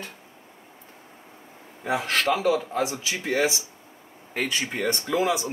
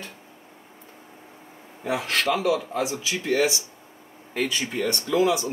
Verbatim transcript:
Ja, Standort, also G P S, A G P S, GLONASS und